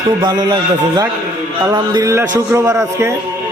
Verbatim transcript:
খুব ভালো লাগতেছে। যাক আলহামদুলিল্লাহ, শুক্রবার আজকে